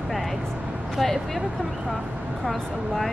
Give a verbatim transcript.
bags. But if we ever come across, across a live